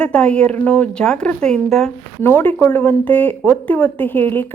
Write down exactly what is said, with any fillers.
ತಾಯಿಯರನ್ನು ಜಾಗ್ರತೆಯಿಂದ ನೋಡಿಕೊಳ್ಳುವಂತೆ ಒತ್ತಿ ಒತ್ತಿ ಹೇಳಿ